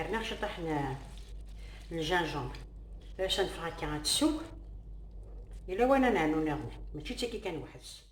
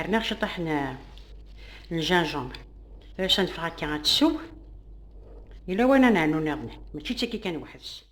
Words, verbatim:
عندنا شطحنا الجنجمبر باش نفرا كي غتسوق الا وانا نعنو ناضنا ماشي حتى كي كنوحس.